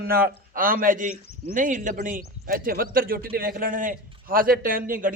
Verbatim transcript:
ਨਾਲ ਆਮ ਹੈ ਜੀ ਨਹੀਂ ਲੱਭਣੀ। ਇੱਥੇ ਵੱਧਰ ਜੋਟੀ ਦੇ ਵੇਖ ਲੈਣੇ ਨੇ ਹਾਜ਼ਰ ਟਾਈਮ ਦੀਆਂ